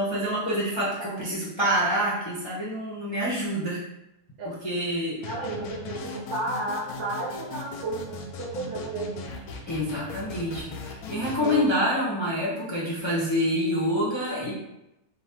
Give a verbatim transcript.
fazer uma coisa de fato que eu preciso parar, quem sabe não, não me ajuda. Porque... Não, eu preciso parar, parar de ficar na coisa, exatamente. Me recomendaram uma época de fazer yoga e